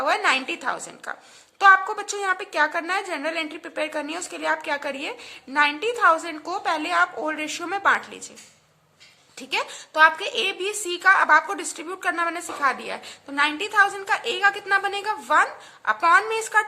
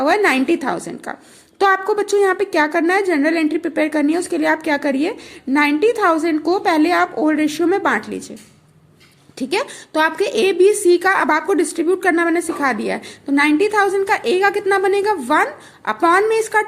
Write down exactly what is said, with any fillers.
हुआ ninety thousand का। तो आपको बच्चों यहाँ पे क्या करना है, जनरल एंट्री प्रिपेयर करनी है। उसके लिए आप क्या करिए, नाइन्टी थाउजेंड को पहले आप ओल्ड रेशियो में बांट लीजिए, ठीक है। तो आपके ए बी सी का अब आपको डिस्ट्रीब्यूट करना मैंने सिखा दिया है। तो नाइन्टी थाउजेंड का ए का कितना बनेगा, वन अपॉन में इसका